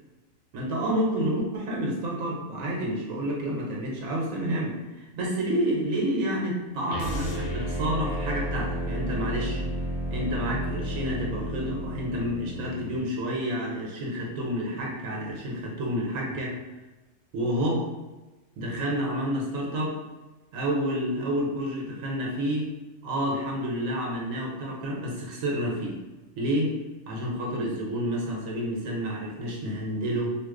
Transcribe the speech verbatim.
ما أنت آه ممكن نروح اعمل startup عادي، مش باقول لك لأ ما تعملش، عاوز تعمل اعمل، بس ليه ليه يعني تعرّض نفسك لخسارة في حاجة بتاعتك؟ يعني أنت معلش أنت معاك قرشين هتبقى واخدهم، أنت م اشتغلت بيهم شوية، على قرشين خدتهم من الحاج، على قرشين خدتهم من الحاجة، وهوب دخلنا عملنا startup. أول أول project دخلنا فيه، آه الحمد لله عملناه وبتاع وكده، بس خسرنا فيه، ليه؟ عشان خاطر الزبون مثلًا على سبيل المثال ما عرفناش نهندله